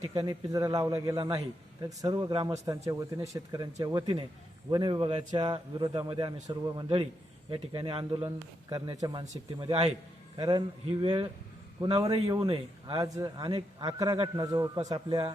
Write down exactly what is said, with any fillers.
ठिकाणी पिंजरा लावला गेला नाही तर सर्व ग्रामस्थांच्या वतीने शेतकऱ्यांच्या वतीने वन विभागाच्या विरोधामध्ये आम्ही सर्व मंडळी या ठिकाणी आंदोलन करण्याच्या मानसिकतेमध्ये आहे। कारण ही वेळ कुणावरही येऊ नये। आज अनेक अकरा घटना जवळपास आपल्या